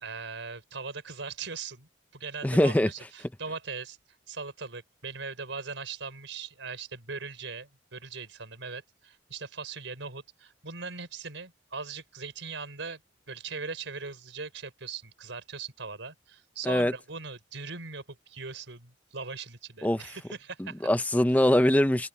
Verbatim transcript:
Eee, tavada kızartıyorsun. Bu genelde ne yapıyorsun? Domates, salatalık, benim evde bazen haşlanmış e, işte börülce, börülceydi sanırım, evet. İşte fasulye, nohut. Bunların hepsini azıcık zeytinyağında böyle çevire çevire hızlıca şey yapıyorsun, kızartıyorsun tavada. Sonra Evet. bunu dürüm yapıp yiyorsun lavaşın içine. Of, aslında olabilirmiş.